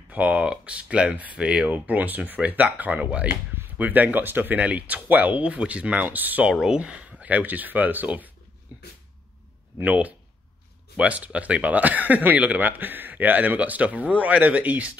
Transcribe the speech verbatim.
Parks, Glenfield, Braunstone Frith, that kind of way. We've then got stuff in L E twelve, which is Mount Sorrel, okay, which is further sort of north west. I have to think about that when you look at a map. Yeah, and then we've got stuff right over east